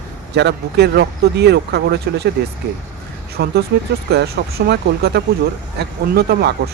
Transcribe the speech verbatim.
যারা বুকের রক্ত দিয়ে রক্ষা করে চলেছে দেশকে। সন্তোষ মিত্র স্কোয়ার সবসময় কলকাতা পুজোর এক অন্যতম আকর্ষণ।